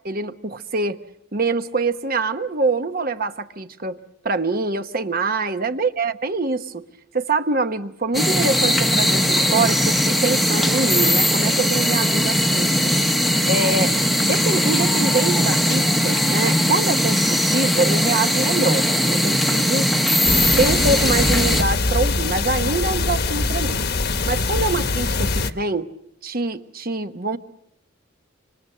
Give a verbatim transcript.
ele por ser menos conhecimento, ah, não vou, não vou levar essa crítica para mim, eu sei mais, é bem, é bem isso. Você sabe, meu amigo, foi muito interessante você trazer essa história, porque eu fiquei pensando em mim, né? Como é que eu tenho minha vida assim? É, esse independente da crítica, né? Quando é construtiva, ele reage melhor. Tem um pouco mais de humildade para ouvir, mas ainda é um desafio para mim. Mas quando é uma crítica que vem, te, te vão